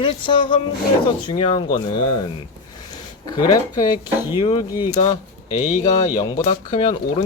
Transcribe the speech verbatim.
일 차 함수에서 중요한 거는 그래프의 기울기가 A가 영보다 크면 오른